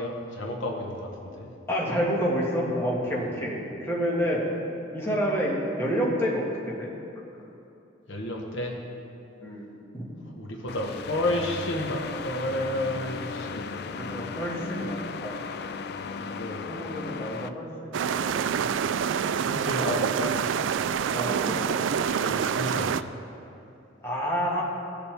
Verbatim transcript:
잘못 가고 있는 것 같은데. 아, 잘못 가고 있어? 아, 오케이 오케이. 그러면은 이 사람의 연령대가 어떻게 돼? 연령대? 음. 우리보다 훨씬 많다. 훨씬 많다.